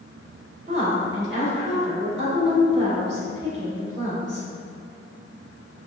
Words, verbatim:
Bob and Al Cropper were up among the boughs picking the plums.